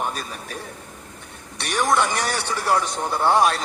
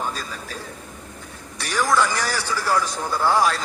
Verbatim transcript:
బాధిందంటే దేవుడు అన్యాయస్తుడు కాడు సోదరా. ఆయన